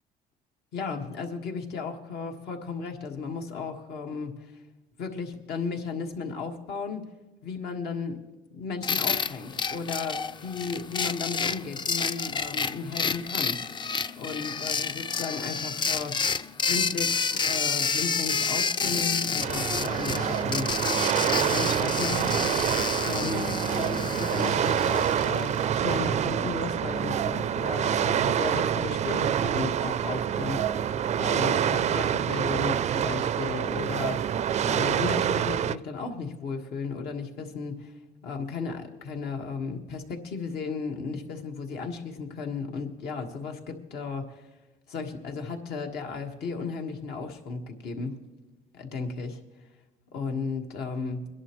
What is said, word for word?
Ja, also gebe ich dir auch äh, vollkommen recht. Also man muss auch ähm, wirklich dann Mechanismen aufbauen, wie man dann Menschen aufhängt oder wie, wie man damit umgeht, wie man ähm, ihnen helfen kann. Und ähm, sozusagen einfach äh, blindlings, äh, blindlings aufziehen. Auch nicht wohlfühlen oder nicht wissen, ähm, keine, keine ähm, Perspektive sehen, nicht wissen, wo sie anschließen können. Und ja, sowas gibt äh, solchen, also hat äh, der AfD unheimlichen Aufschwung gegeben, äh, denke ich. Und ähm,